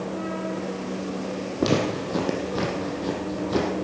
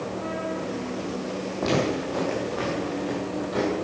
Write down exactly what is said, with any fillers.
(no speech)